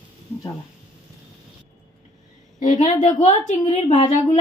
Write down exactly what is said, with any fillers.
চলো এখানে দেখো চিংড়ির ভাজাগুলো